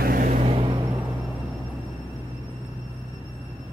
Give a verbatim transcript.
(no speech)